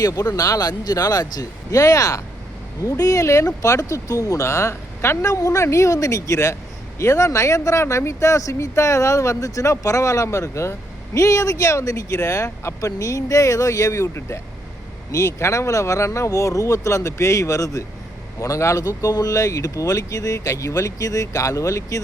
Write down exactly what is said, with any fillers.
போட்டு நாலு அஞ்சு நாள் ஆச்சு. ஏயா முடியலேன்னு படுத்து தூங்குனா கண்ணை முன்னா நீ வந்து நிற்கிற. ஏதோ நயன்தரா நமிதா சிமிதா ஏதாவது வந்துச்சுன்னா பரவாயில்லாமல் இருக்கும். நீ எதுக்கே வந்து நிற்கிற? அப்போ நீந்தே ஏதோ ஏவி விட்டுட்ட. நீ கனவுல வரன்னா ஓ ரூபத்தில் அந்த பேய் வருது. முனங்கால் தூக்கம் இல்லை, இடுப்பு வலிக்குது, கை வலிக்குது, கால் வலிக்குது.